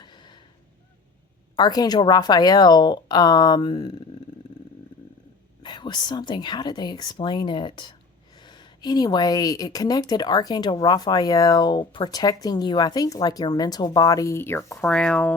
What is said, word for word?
Archangel Raphael, um, it was something, how did they explain it? Anyway, it connected Archangel Raphael protecting you, I think like your mental body, your crown,